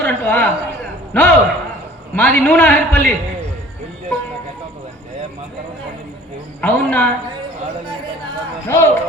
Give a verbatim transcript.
No మాది నూనెపల్లి. అవునా?